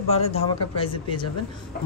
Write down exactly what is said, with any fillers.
বারে ধামাকা প্রাইসে পেয়ে যাবেন।